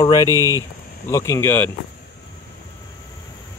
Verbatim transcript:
Already looking good.